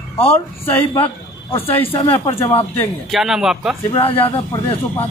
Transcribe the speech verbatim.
और सही वक्त और सही समय पर जवाब देंगे। क्या नाम है आपका? शिवराज यादव, प्रदेश उपाध्यक्ष।